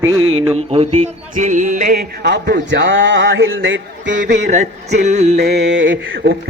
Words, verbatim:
ീനും ഉദിച്ചില്ലേ അബുജാഹിൽ നെറ്റി വിറച്ചില്ലേ ഉപ്പ